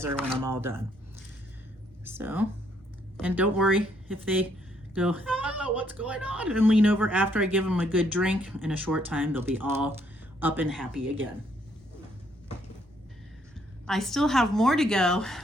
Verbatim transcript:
when I'm all done. So, and don't worry if they go, ah, what's going on? And lean over after I give them a good drink. In a short time, they'll be all up and happy again. I still have more to go,